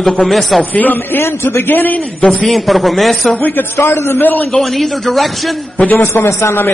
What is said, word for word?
do começo ao fim, from end to beginning, do fim para o começo. We could start in the middle and go in either direction. Podemos começar na